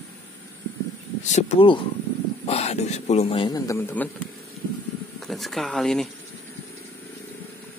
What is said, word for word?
sepuluh. Waduh, sepuluh mainan teman-teman. Keren sekali nih.